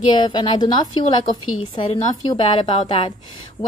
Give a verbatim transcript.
give, and I do not feel like a peace. I do not feel bad about that.